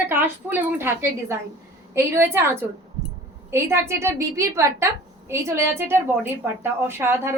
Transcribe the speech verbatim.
কাশফুল এবং ঢাকের ডিজাইন। এই রয়েছে আঁচল, এই থাকছে এটার বিপির পার্টটা, এই চলে যাচ্ছে এটার বডির পার্টটা। অসাধারণ